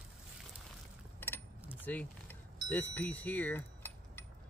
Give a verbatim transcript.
And see, this piece here